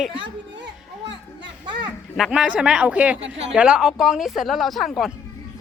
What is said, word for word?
แล้วทีนี้เพราะว่าหนักมากหนักมากใช่ไหมโอเคเดี๋ยวเราเอากองนี้เสร็จแล้วเราชั่งก่อน